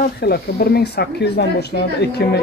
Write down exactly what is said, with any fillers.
Har xil, bir ming sakkiz yuzdan boshlanadi, ikki ming